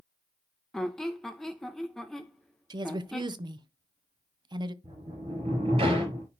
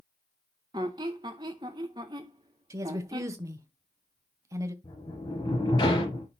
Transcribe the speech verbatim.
She has refused me, and it